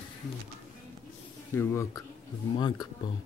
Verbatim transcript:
You work with Mike Ball.